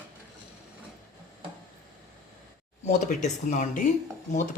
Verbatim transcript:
మూత పెట్టేసుకుందామండి. మూత